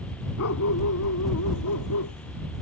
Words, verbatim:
(no speech)